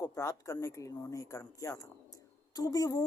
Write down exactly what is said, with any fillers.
को प्राप्त करने के लिए उन्होंने कर्म किया था, तो भी वो